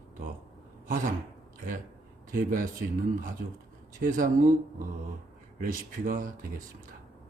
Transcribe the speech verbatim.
또 화상에 대비할 수 있는 아주 최상의 어, 레시피가 되겠습니다.